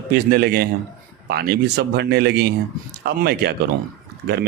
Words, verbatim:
पीसने लगे हैं, पानी भी सब भरने लगे हैं। अब मैं क्या करूं? घर में